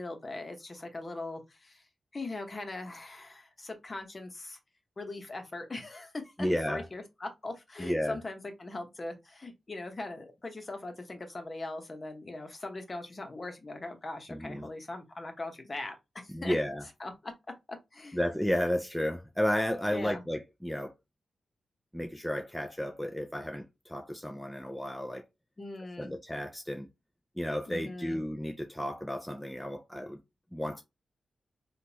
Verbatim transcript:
little bit. It's just like a little, you know, kind of subconscious relief effort for Yeah. yourself. Yeah. Sometimes it can help to, you know, kind of put yourself out to think of somebody else. And then, you know, if somebody's going through something worse, you can be like, oh gosh, okay, well, Mhm. at least I'm, I'm not going through that. Yeah. So, That's yeah, that's true. And I I like, yeah. like, you know, making sure I catch up with if I haven't talked to someone in a while, like, I send Mm, a text and, you know, if they hmm do need to talk about something, I w I would want